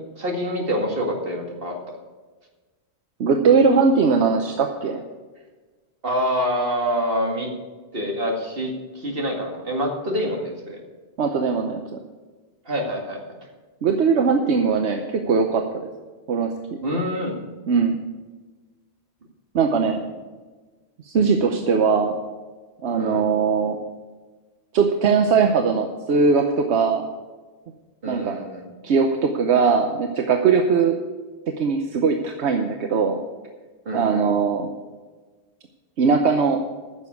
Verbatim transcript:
最近見て面白かった映画とかあった？グッドウィルハンティングの話したっけ？あー、見て、あ、聞、聞いてないかな。え、マットデイモンのやつで。マットデイモンのやつ。はいはいはいはい。グッドウィルハンティングはね、結構良かったです。俺は好き。うーん。うん。なんかね、筋としては、あのー、ちょっと天才肌の数学とか、なんか記憶とかがめっちゃ学力的にすごい高いんだけど、うん、あのー、田舎の